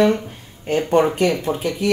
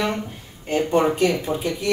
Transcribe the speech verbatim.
Eh, ¿Por qué? Porque aquí